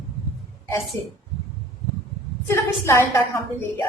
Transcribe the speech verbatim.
ऐसे सिर्फ इस लाइन तक हमने ले गया